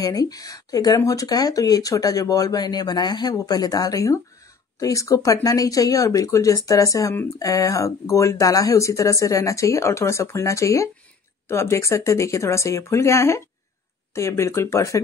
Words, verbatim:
है नहीं। तो ये गर्म हो चुका है, तो ये छोटा जो बॉल मैंने बनाया है वो पहले डाल रही हूँ। तो इसको फटना नहीं चाहिए और बिल्कुल जिस तरह से हम गोल डाला है उसी तरह से रहना चाहिए और थोड़ा सा फूलना चाहिए। तो आप देख सकते हैं, देखिए थोड़ा सा ये फूल गया है, तो ये बिल्कुल परफेक्ट